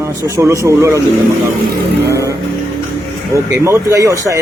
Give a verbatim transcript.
So solo-solo lang dito mga. Uh, okay, maot kayo sa